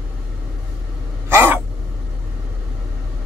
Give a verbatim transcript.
How?